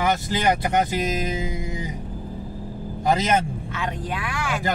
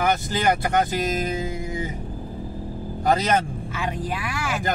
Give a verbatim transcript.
Ashley at saka si Arian. Arian.